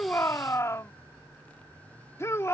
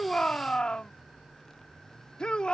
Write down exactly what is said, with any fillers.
Two of